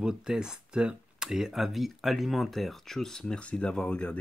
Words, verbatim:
vos tests et avis alimentaires. Tchuss, merci d'avoir regardé.